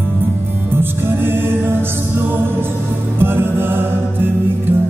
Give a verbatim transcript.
Buscaré las flores para darte mi canción.